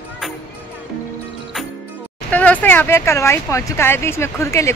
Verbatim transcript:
तो दोस्तों यहाँ पे करवाई पहुँच चुका है बीच में खुद के लिए